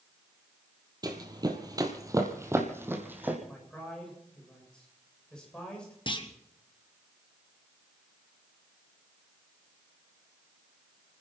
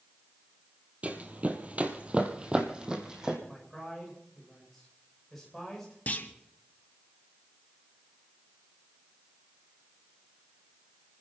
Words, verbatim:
My pride, he writes, despised.